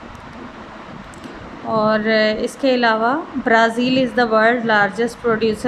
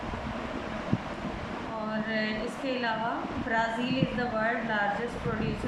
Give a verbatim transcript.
और इसके अलावा Brazil is the world largest producer